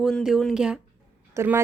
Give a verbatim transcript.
ऊन देऊन घ्या. तर